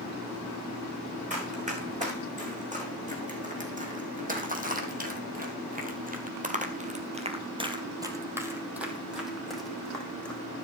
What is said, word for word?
(no speech)